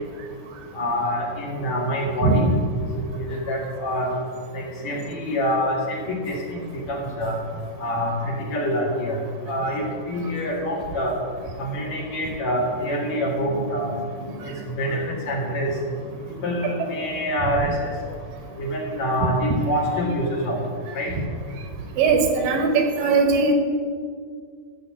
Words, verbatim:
uh, in uh, my body. Is that uh, like safety uh, safety testing becomes uh, uh, critical uh, here. Uh, if we uh, don't uh, communicate uh, clearly about uh, its benefits and risks, people may uh, resist even uh, the positive uses of it, right? Yes, the nanotechnology